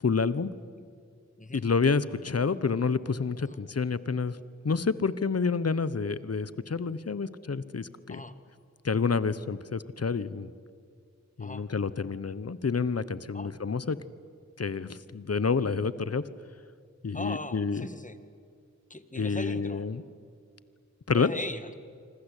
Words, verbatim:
full álbum y Ujú. lo había escuchado, pero no le puse mucha atención y apenas, no sé por qué me dieron ganas de de escucharlo. Dije: "Ah, voy a escuchar este disco que Ajá. que alguna vez empecé a escuchar y y Ajá. nunca lo terminé", ¿no? Tienen una canción muy Ah. famosa que que es, de nuevo, la de Doctor House y Ah, sí, sí, y sí. Que y no sé la intro. y ¿perdón? Es de ellos.